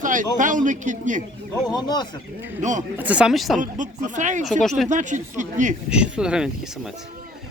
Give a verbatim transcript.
Певні кітні. Довго носять. Ну. А це самий ж сам? Бо кусаючи, то значить кітні. шістсот гривень такий самець.